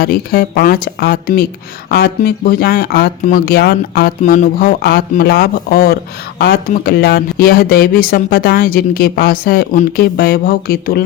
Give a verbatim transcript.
तारीख है पाँच। आत्मिक आत्मिक भुजाएं आत्मज्ञान, आत्मानुभव, आत्मलाभ और आत्म कल्याण। यह दैवी संपदाएं जिनके पास है उनके वैभव की तुलना